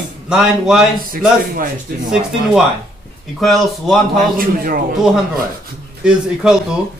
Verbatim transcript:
nine y plus sixteen y equals one thousand two hundred is equal to